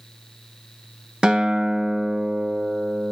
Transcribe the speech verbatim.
(no speech)